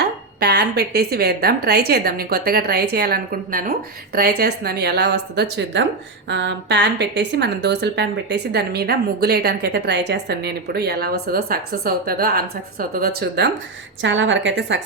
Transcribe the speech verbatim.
Pan పెట్టేసి వేద్దాం. Try చేద్దాం. నేను కొత్తగా ట్రై చేయాలనుకుంటున్నాను. ట్రై చేస్తున్నాను, ఎలా వస్తుందో చూద్దాం. ప్యాన్ పెట్టేసి మనం దోశల ప్యాన్ పెట్టేసి దాని మీద ముగ్గులు వేయడానికి అయితే ట్రై చేస్తాను నేను ఇప్పుడు. ఎలా వస్తుందో, సక్సెస్ అవుతుందో అన్సక్సెస్ అవుతుందో చూద్దాం. చాలా వరకు అయితే సక్సెస్